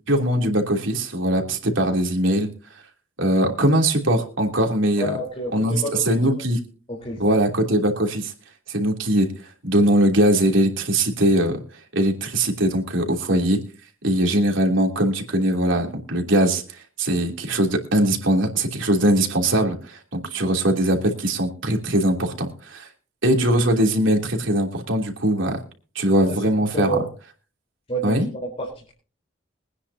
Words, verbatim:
purement du back-office, voilà, c'était par des emails, euh, comme un support encore, mais euh, Ah, ok, on côté inst- c'est nous back-office. qui, Ok, je vois. voilà, côté back-office, c'est nous qui donnons le gaz et l'électricité, euh, électricité donc euh, au foyer. Et généralement, comme tu connais, voilà, donc le gaz, c'est quelque chose de indispensable, c'est quelque chose d'indispensable. Donc tu reçois des appels qui sont très très importants. Et tu reçois des emails très très importants. Du coup, bah, tu dois Ouais, c'est vraiment faire. euh, pendant, ouais, donc c'est Oui, pendant partie.